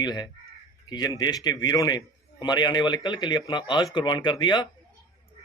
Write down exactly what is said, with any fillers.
है कि जिन देश के वीरों ने हमारे आने वाले कल के लिए अपना आज कुर्बान कर दिया,